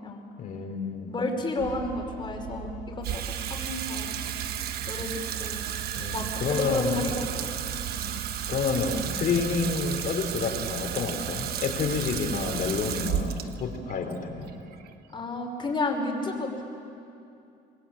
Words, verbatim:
음. 멀티로 하는 거 좋아해서 이것저것 하면서 노래 듣고 막 그러면 그러면 스트리밍 서비스 같은 건 어떤 거 있어요? 애플 뮤직이나 멜론이나 스포티파이 같은 거? 아 그냥 유튜브